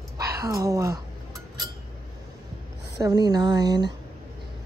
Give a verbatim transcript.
Wow. seventy-nine.